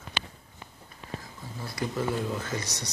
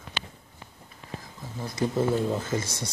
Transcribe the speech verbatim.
Cuando el tiempo de la evangelización